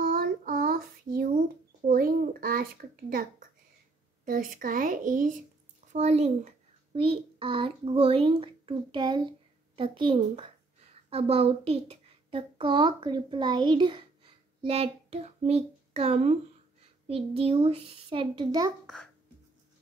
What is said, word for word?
all of you going? Asked Duck. The sky is falling. We are going to tell the king about it. The cock replied. Let me come with you, said the duck.